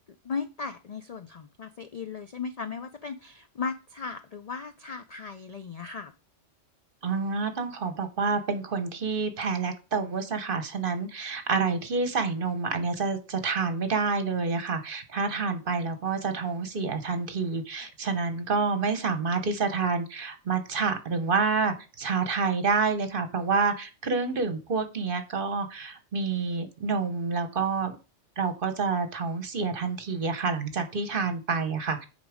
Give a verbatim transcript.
ไม่แตะในส่วนของกาเฟอีนเลยใช่ไหมคะ? ไม่ว่าจะเป็นมัตจะหรือว่าชาไทย อะไรอย่างเงี้ยค่ะ อ๋อ ต้องขอบอกว่าเป็นคนที่แพ้ Lactose อะค่ะ ฉะนั้นอะไรที่ใส่นมอะ อันเนี้ยจะ จะทานไม่ได้เลยอะค่ะ ถ้าทานไปแล้วก็จะท้องเสียทันที ฉะนั้นก็ไม่สามารถที่จะทานมัตจะหรือว่าชาไทยได้เลยค่ะ เพราะว่าเครื่องดื่มพวกเนี้ยก็มีนม แล้วก็เราก็จะท้องเสียทันทีอะค่ะ หลังจากที่ทานไปอะค่ะ